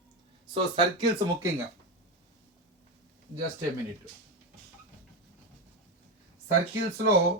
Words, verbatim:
so circles ముఖ్యంగా, just a minute, సర్కిల్స్లో